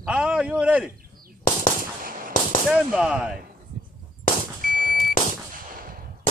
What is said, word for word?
Are you ready? Stand by.